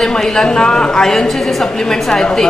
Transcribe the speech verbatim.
महिलांना आयर्नचे जे सप्लिमेंट्स आहेत ते